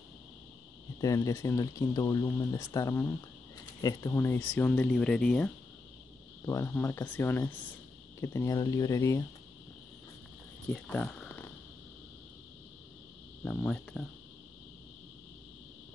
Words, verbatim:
Este vendría siendo el quinto volumen de Starman. Esta es una edición de librería. Todas las marcaciones que tenía la librería. Aquí está la muestra